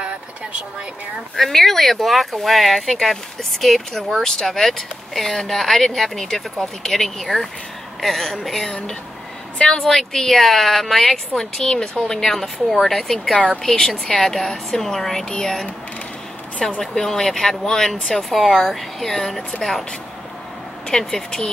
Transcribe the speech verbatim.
a potential nightmare. I'm merely a block away. I think I've escaped the worst of it, and uh, I didn't have any difficulty getting here. Um, and sounds like the uh, my excellent team is holding down the fort. I think our patients had a similar idea, and sounds like we only have had one so far, and it's about ten fifteen.